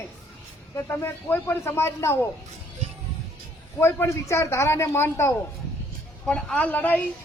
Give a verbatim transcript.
કે તમે કોઈ પણ સમાજના હો, કોઈ પણ વિચારધારાને માનતા હો, પણ આ લડાઈ